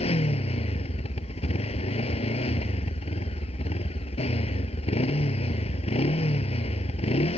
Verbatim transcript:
(no speech)